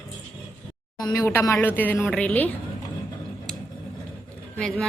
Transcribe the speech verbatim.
Mummy ಊಟ ಮಾಡ್ಲತ್ತಿದೆ ನೋಡ್ರಿ ಇಲ್ಲಿ. ಯಜಮಾನ್